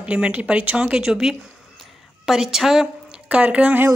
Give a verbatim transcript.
supplementary परीक्षाओं के जो भी परीक्षा कार्यक्रम है